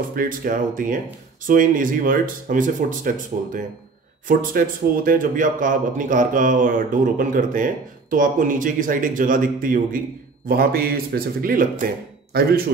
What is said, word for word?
Plates क्या होती हैं? सो इन इजी वर्ड्स हम इसे फुट स्टेप्स बोलते हैं। फुट स्टेप्स वो होते हैं जब भी आप कार अपनी कार का डोर ओपन करते हैं तो आपको नीचे की साइड एक जगह दिखती होगी, वहां पे ये स्पेसिफिकली लगते हैं। I will show